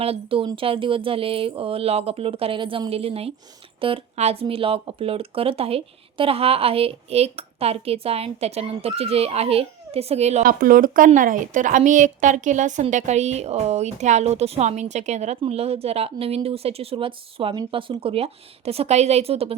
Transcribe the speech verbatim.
मला दोन चार दिवस झाले लॉग अपलोड करायला जमलेले नाही, तर आज मी लॉग अपलोड करत आहे। तर हा आहे एक तारखेचा आणि त्याच्यानंतरचे जे आहे ते सगळे लॉग अपलोड करणार आहे। तर आम्ही एक तारखेला संध्याकाळी इथे आलो होतो स्वामींच्या केंद्रात, म्हणलं जरा नवीन दिवसाची सुरुवात स्वामींपासून करूया। तर सकाळी जायचं होतं पण